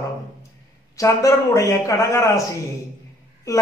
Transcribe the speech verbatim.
சந்திரனுடைய கடகராசி